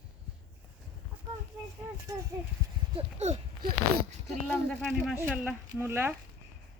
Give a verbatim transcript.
তুললাম দেখানি মাশাআল্লাহ মূলা